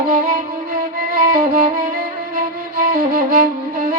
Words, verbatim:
Thank you.